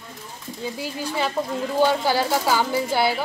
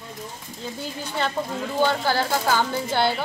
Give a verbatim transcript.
ये बीच बीच में आपको घुंघरू और कलर का काम मिल जाएगा।